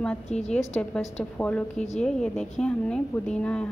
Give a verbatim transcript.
मत कीजिए, step by step follow कीजिए। ये देखिए हमने पुदीना